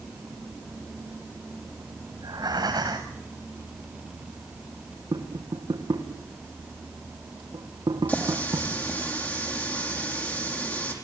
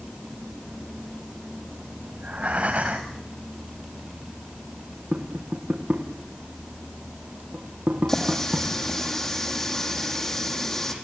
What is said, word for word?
(no speech)